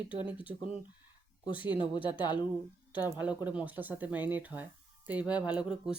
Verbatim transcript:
একটুখানি কিছুক্ষণ কষিয়ে নেবো যাতে আলুটা ভালো করে মশলার সাথে ম্যারিনেট হয়। তো এইভাবে ভালো করে কষিয়ে